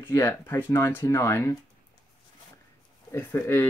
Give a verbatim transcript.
yet, page ninety-nine, if it